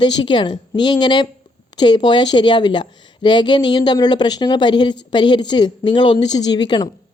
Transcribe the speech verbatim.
ഉപദേശിക്കുകയാണ്. നീ ഇങ്ങനെ പോയാൽ ശരിയാവില്ല. രേഖയും നീയും തമ്മിലുള്ള പ്രശ്നങ്ങൾ പരിഹരിച്ച് പരിഹരിച്ച് നിങ്ങൾ ഒന്നിച്ച് ജീവിക്കണം.